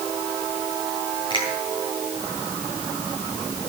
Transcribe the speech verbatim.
(no speech)